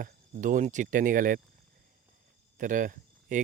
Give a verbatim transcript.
दोन चिट्ट्या निघाल्या आहेत. तर एक